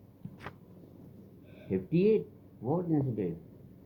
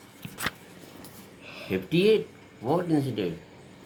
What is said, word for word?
fifty-eight. What incident?